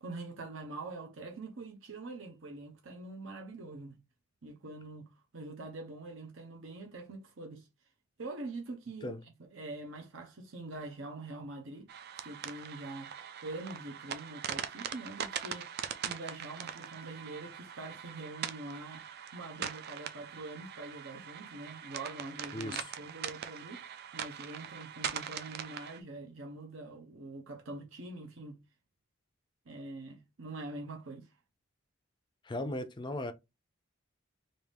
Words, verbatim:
quando o resultado vai mal, é o técnico e tira um elenco. O elenco tá indo maravilhoso, né? E quando o resultado é bom, o elenco tá indo bem e o técnico foda-se. Eu acredito que então. é mais fácil se engajar um Real Madrid, que tem já anos de treino com a equipe, né, do que engajar uma seleção brasileira que os caras se reúnem lá uma vez a cada quatro anos para jogar junto, né? Jogam às vezes uma coisa ou outra ali, mas entram com o já, já muda o, o capitão do time, enfim. É, não é a mesma coisa. Realmente não é.